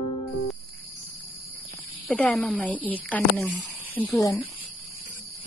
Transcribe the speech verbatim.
ไปได้มาใหม่อีกอันหนึ่งเพื่อนๆ